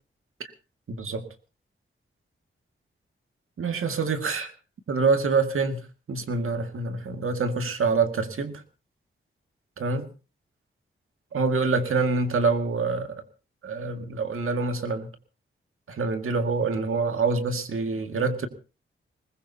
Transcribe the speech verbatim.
بالظبط. ماشي يا صديقي. دلوقتي بقى فين؟ بسم الله الرحمن الرحيم. دلوقتي هنخش على الترتيب. تمام. هو بيقول لك هنا إن أنت لو آه، آه، لو قلنا له مثلا إحنا بنديله هو إن هو عاوز بس يرتب